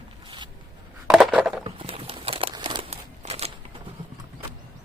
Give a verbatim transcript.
(no speech)